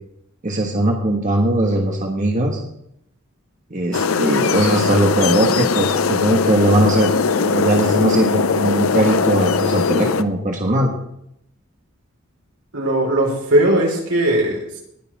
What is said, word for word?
que se están apuntando desde las amigas, este, pues hasta lo tecnológico, supongo que le van a hacer, ya le están haciendo como un carito pues, al teléfono personal. Lo, lo feo es que